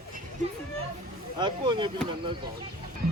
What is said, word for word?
啊，过年不能那搞。